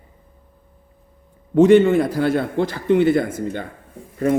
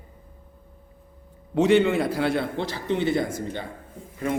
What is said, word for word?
모델명이 나타나지 않고 작동이 되지 않습니다. 그럼